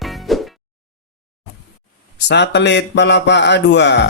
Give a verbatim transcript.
Satelit Palapa A dua.